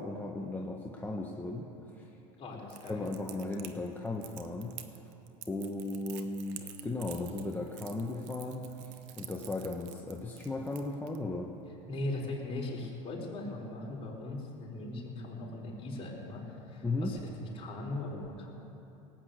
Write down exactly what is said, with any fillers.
und haben unten dann auch so Kanus drin. Ah, das können wir einfach mal hin und dann Kanu fahren. Und genau, dann sind wir da Kanu gefahren. Und das war ganz. Äh, bist du schon mal Kanu gefahren, oder? Nee, tatsächlich nicht. Ich wollte es mal machen. Bei uns in München kann man auch in der Isar immer. Mhm. Also jetzt nicht Kanu, aber